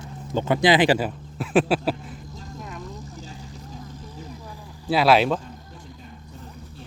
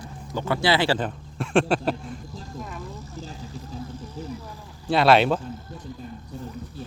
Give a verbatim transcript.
หลบคอนหญ้าให้กันเถอะหญ้าไหลบ่